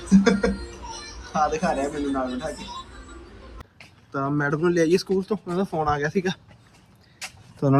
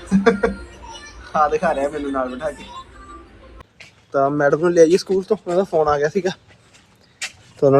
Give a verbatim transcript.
ਹਾਂ ਦਿਖਾ ਰਿਹਾ ਮੈਨੂੰ ਨਾਲ ਬਿਠਾ ਕੇ। ਤਾਂ ਮੈਡਮ ਨੂੰ ਲੈ ਆਈਏ ਸਕੂਲ ਤੋਂ, ਉਹਨਾਂ ਦਾ ਫੋਨ ਆ ਗਿਆ ਸੀਗਾ। ਤਾਂ